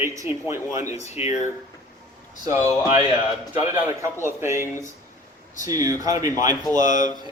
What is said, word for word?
eighteen point one is here. So I uh, jotted down a couple of things to kind of be mindful of